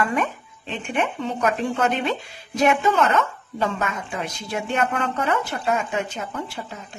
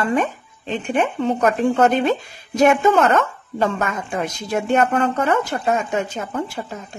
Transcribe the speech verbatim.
आमे एथिरे मु कटिंग करिवि जेहेतु मोर लंबा हाथ अछि जदि आपनकर छोट हाथ अछि आपन छोट हाथ